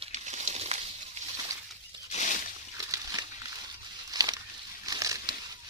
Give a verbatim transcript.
(no speech)